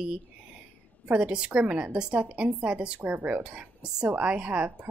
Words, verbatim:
for the discriminant, the stuff inside the square root. So I have